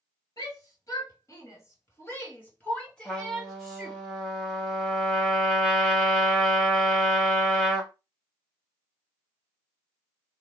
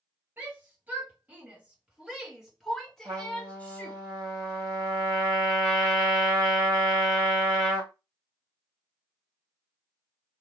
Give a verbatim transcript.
Mister Penis, please point and shoot.